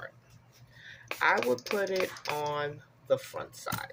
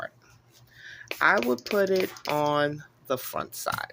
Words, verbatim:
I would put it on the front side.